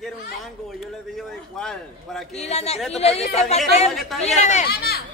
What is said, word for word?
Quiero un mango y yo le digo de cuál. Para que y, la, y le dice para que, mírame.